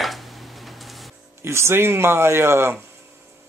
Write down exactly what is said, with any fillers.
You've seen my uh,